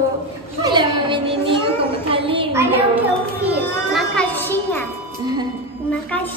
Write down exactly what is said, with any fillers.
Olha, menininho, como tá lindo. Olha o que eu fiz. Uma caixinha. Uma caixinha.